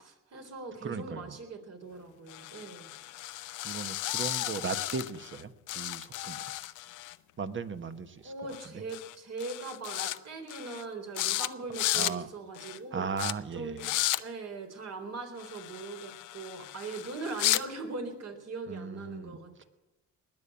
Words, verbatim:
해서 계속 그러니까요. 마시게 되더라고요. 네. 이거는 그런 거 라떼도 있어요? 이 소품 만들면 만들 수 있을 것 어, 같은데. 제, 제가 막 라떼류는 잘 무당불 느낌이 아. 있어가지고 아 예. 네, 잘 안 마셔서 모르겠고 아예 눈을 안 여겨보니까 기억이 안 나는 것 같아요.